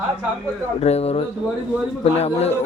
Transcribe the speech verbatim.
driver പിന്നെ നമ്മൾ